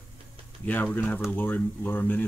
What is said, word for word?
Yeah, we're gonna have our Laura, Laura Mini